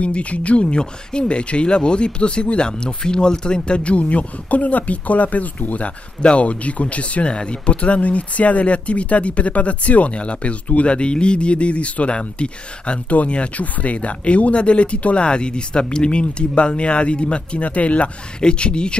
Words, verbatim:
quindici giugno, invece i lavori proseguiranno fino al trenta giugno con una piccola apertura. Da oggi i concessionari potranno iniziare le attività di preparazione all'apertura dei lidi e dei ristoranti. Antonia Ciuffreda è una delle titolari di stabilimenti balneari di Mattinatella e ci dice